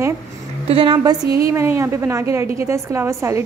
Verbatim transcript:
है। तो जनाब बस यही मैंने यहाँ पे बना के रेडी किया था। इसके अलावा सैलेड